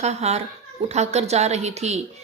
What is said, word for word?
का हार उठाकर जा रही थी।